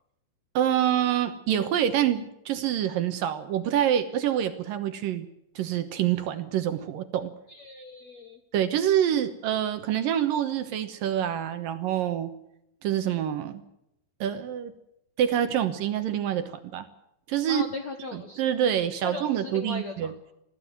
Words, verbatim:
嗯，也会，但就是很少，我不太，而且我也不太会去，就是听团这种活动。嗯，对，就是呃，可能像落日飞车啊，然后就是什么呃，Decca Jones 应该是另外一个团吧，就是哦，Decca 呃 Jones，对对对，小 Decca 众 Jones 是的独另外一个团。立音乐，